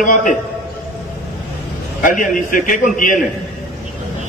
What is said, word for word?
Debate. Alguien dice, ¿qué contiene?